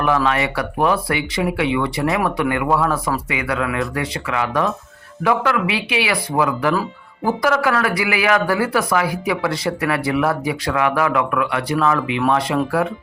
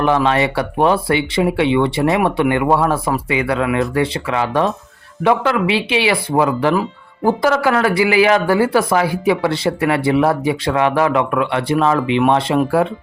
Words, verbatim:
ನಾಯಕತ್ವ ಶೈಕ್ಷಣಿಕ ಯೋಜನೆ ಮತ್ತು ನಿರ್ವಹಣಾ ಸಂಸ್ಥೆ ಇದರ ನಿರ್ದೇಶಕರಾದ doctor B K S Vardhan, Uttara Kannada ಜಿಲ್ಲೆಯ ದಲಿತ ಸಾಹಿತ್ಯ ಪರಿಷತ್ತಿನ ಜಿಲ್ಲಾಧ್ಯಕ್ಷರಾದ ಡಾಕ್ಟರ್ ಅಜನಾಳ್ ಭೀಮಾಶಂಕರ್,